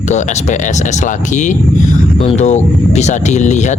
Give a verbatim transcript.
ke S P S S lagi untuk bisa dilihat